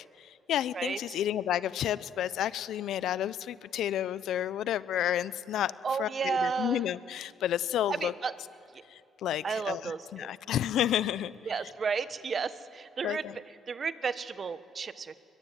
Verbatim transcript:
Yeah, he thinks right? he's eating a bag of chips, but it's actually made out of sweet potatoes or whatever, and it's not Oh, fried and, you yeah. know, but it still I mean, uh, looks y I like a love those too. snack. Yes, right? Yes. The Like root a ve the root vegetable chips are